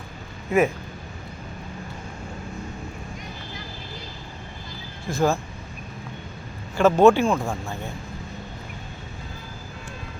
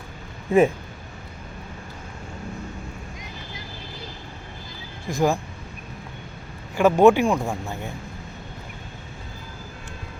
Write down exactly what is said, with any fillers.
ఇవే చూసావా, ఇక్కడ బోటింగ్ ఉంటుంది అండి నాకే.